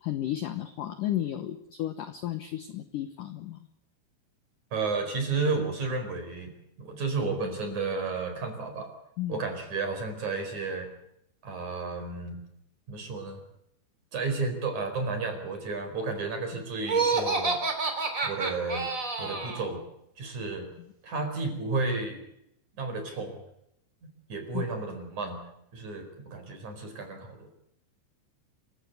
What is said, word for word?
很理想的话，那你有说打算去什么地方的吗？呃，其实我是认为，我这是我本身的看法吧。我嗯感觉好像在一些，嗯，怎么说呢，在一些东呃东南亚国家，我感觉那个是最适合我我的我的步骤，就是它既不会那么的冲，也不会那么的慢，就是我感觉上是刚刚好的。